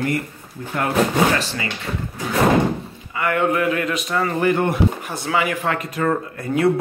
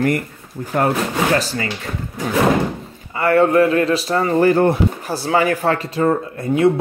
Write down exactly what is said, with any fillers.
me without fastening. I already understand. Lidl has manufactured a new